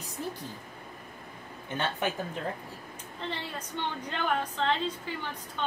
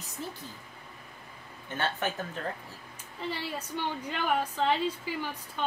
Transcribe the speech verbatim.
sneaky and not fight them directly. And then you got Samoa Joe outside. He's pretty much tall.